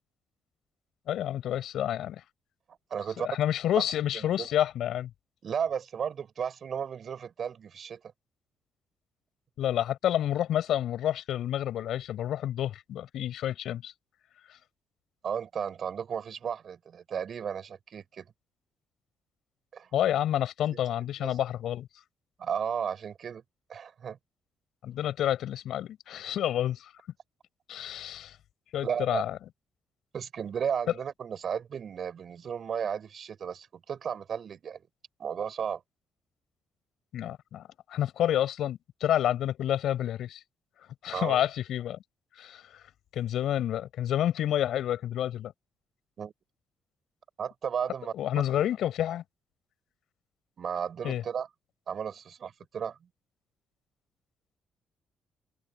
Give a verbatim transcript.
ايوه يا عم، ما تبقاش ساعة يعني. انا بس كنت احنا مش في روسيا، مش في بحسب. روسيا احنا يعني. لا بس برضه كنت بحسب ان هم بينزلوا في التلج في الشتاء. لا لا، حتى لما بنروح مثلا ما بنروحش المغرب ولا العشاء، بنروح الظهر بقى في شوية شمس. اه انت انتوا عندكم ما فيش بحر ت- تقريبا، انا شكيت كده. اه يا عم، انا في طنطا ما عنديش انا بحر خالص. اه عشان كده. عندنا ترعة الاسماعيلية. لا بهزر. شوية لا ترعة. في اسكندريه عندنا كنا ساعات بن... بننزلوا الميه عادي في الشتاء، بس كنت بتطلع متلج يعني. الموضوع صعب. لا، احنا احنا في قرية اصلا، الترعة اللي عندنا كلها فيها بلهارسي. ما اه. عادش فيه بقى. كان زمان بقى، كان زمان في مية حلوة، لكن دلوقتي لا. حتى بعد حتى ما واحنا صغيرين كان في حاجة. ما عدلوا ايه. الترع، عملوا استصلاح في الترع.